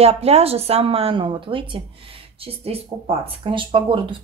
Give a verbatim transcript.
Для пляжа самое оно. Вот выйти, чисто искупаться. Конечно, по городу